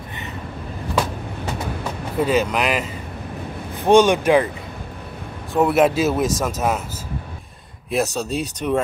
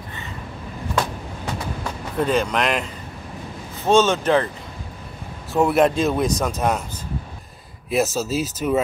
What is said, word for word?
Look at that, man. Full of dirt. That's what we got to deal with sometimes. Yeah, so these two right